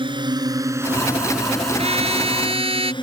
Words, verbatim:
(no speech)